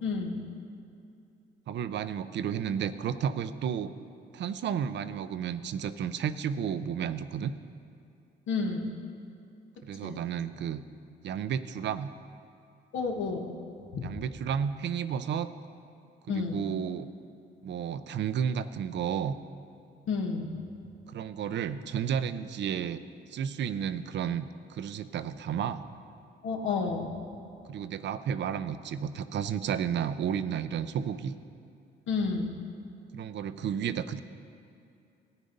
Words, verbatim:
음. 밥을 많이 먹기로 했는데 그렇다고 해서 또 탄수화물 많이 먹으면 진짜 좀 살찌고 몸에 안 좋거든? 음. 그래서 그치. 나는 그 양배추랑 오오. 양배추랑 팽이버섯 음. 그리고 뭐 당근 같은 거 음. 그런 거를 전자레인지에 쓸 수 있는 그런 그릇에다가 담아. 어어. 그리고 내가 앞에 말한 거 있지. 뭐 닭가슴살이나 오리나 이런 소고기 음. 그런 거를 그 위에다 그대로